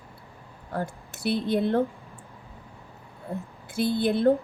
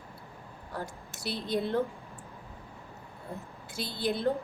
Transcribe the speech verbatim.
और three yellow three yellow